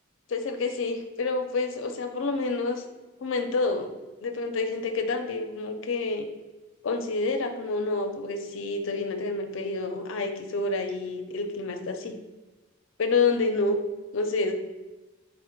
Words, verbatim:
Puede ser que sí, pero pues, o sea, por lo menos, como en todo, de pronto hay gente que también, como que considera como, no, pobrecito, viene a tenerme el pedido a X hora y el clima está así, pero donde no, no sé,